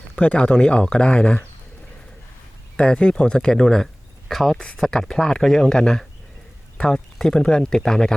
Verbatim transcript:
เพื่อจะเอาตรงนี้ออกก็ได้นะแต่ที่ผมสังเกตดูน่ะเขาสกัดพลาดก็เยอะเหมือนกันนะเท่าที่เพื่อนๆติดตามรายการ